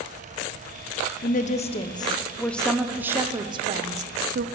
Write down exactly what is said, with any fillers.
In the distance were some of the shepherd's friends who